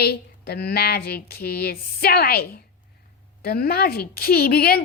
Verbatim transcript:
The magic key is silly. The magic key begins